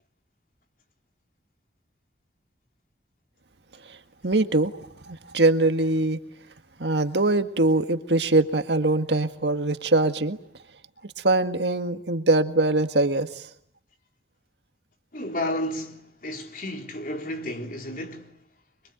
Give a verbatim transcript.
Me too. Generally, uh, though I do appreciate my alone time for recharging, it's finding that balance, I guess. Balance is key to everything, isn't it?